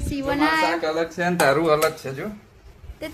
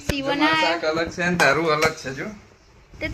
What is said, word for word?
સીવના અલગ છે ને તારું અલગ છે જો